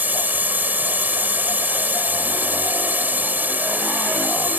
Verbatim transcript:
(no speech)